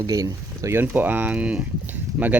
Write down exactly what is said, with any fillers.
gain. So yun po ang maganda